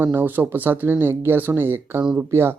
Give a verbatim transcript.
નવસો પચાસથી લઈને અગિયારસો ને એકાણું રૂપિયા